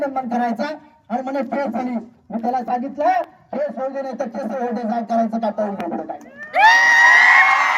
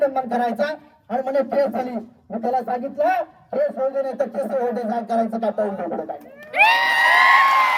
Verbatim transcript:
सन्मान करायचा आणि म्हणे फेल झाली. मी त्याला सांगितलं फेल होऊ दे नाही तर केस होऊ दे, काय करायचं का पाहून बघू काय.